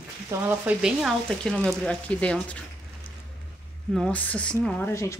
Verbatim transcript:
Então ela foi bem alta aqui no meu aqui dentro. Nossa senhora, gente.